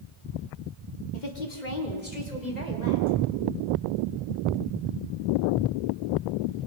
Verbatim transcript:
If it keeps raining, the streets will be very wet.